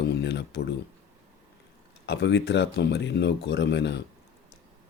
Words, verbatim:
ఉండినప్పుడు అపవిత్రాత్మ మరి ఎన్నో ఘోరమైన